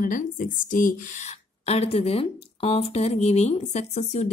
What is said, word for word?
one hundred sixty. அடுத்தது after giving successive